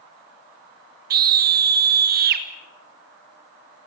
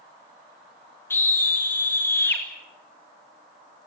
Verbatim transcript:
(no speech)